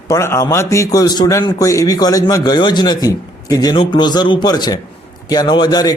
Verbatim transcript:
પણ આમાંથી કોઈ સ્ટુડન્ટ કોઈ એવી કોલેજમાં ગયો જ નથી કે જેનું ક્લોઝર ઉપર છે કે આ નવ હજાર